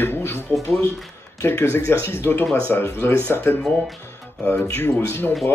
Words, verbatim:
Je vous propose quelques exercices d'automassage. Vous avez certainement, euh, dû aux innombrables